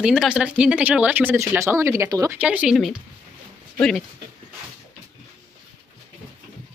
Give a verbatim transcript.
İndi qarşılaraq yenidən təkrar olaraq kiməsə də düşürlər sual. Ona görə diqqətli oluruq. Gəlir Hüseyn Ümid. Buyur Ümid.